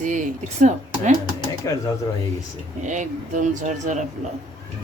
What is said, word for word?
দেখছো হ্যাঁ একেবারে ঝরঝরা হয়ে গেছে একদম ঝরঝরা পোলাও